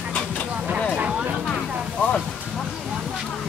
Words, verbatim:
On.